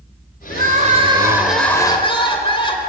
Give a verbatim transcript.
(no speech)